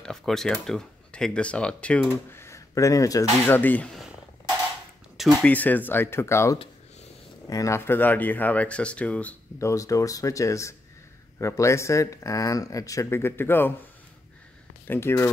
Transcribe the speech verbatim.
Of course, you have to take this out too. But anyways, these are the two pieces I took out. And after that, you have access to those door switches. Replace it and it should be good to go. Thank you.